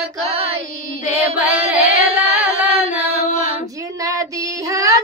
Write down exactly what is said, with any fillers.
कई देबै रे लालनवा जिना दिहा